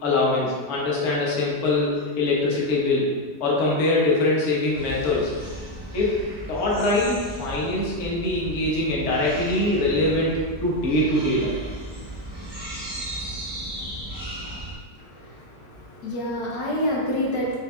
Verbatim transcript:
allowance, understand a simple electricity bill, or compare different saving methods. If taught right, finance can be engaging and directly relevant to day to day life. Yeah, I agree that